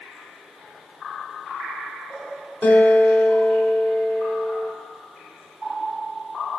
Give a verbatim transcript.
(no speech)